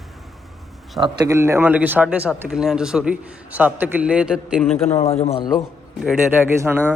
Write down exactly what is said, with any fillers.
ਸੱਤ ਕਿੱਲੇ ਮਤਲਬ ਕਿ ਸਾਢੇ ਸੱਤ ਕਿੱਲਿਆਂ 'ਚ ਸੋਰੀ ਸੱਤ ਕਿੱਲੇ ਅਤੇ ਤਿੰਨ ਕਨਾਲਾਂ 'ਚ ਮੰਨ ਲਓ ਗੇੜੇ ਰਹਿ ਗਏ ਸਨ